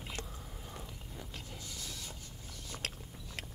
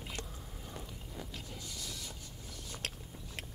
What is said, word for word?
(no speech)